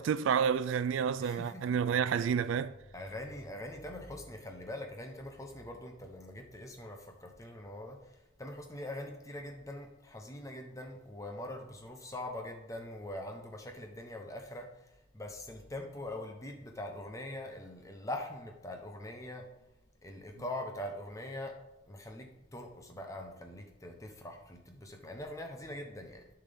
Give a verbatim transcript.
صفر على بتغنيها اصلا ان الاغنيه حزينه، فاهم؟ اغاني اغاني تامر حسني، خلي بالك اغاني تامر حسني برضو، انت لما جبت اسمه فكرتني بالموضوع ده. تامر حسني ليه اغاني كتيره جدا حزينه جدا، ومرر بظروف صعبه جدا، وعنده مشاكل الدنيا والاخره، بس التيمبو او البيت بتاع الاغنيه، اللحن بتاع الاغنيه، الايقاع بتاع الاغنيه مخليك ترقص بقى، مخليك تفرح، مخليك تتبسط، مع انها اغنيه حزينه جدا يعني.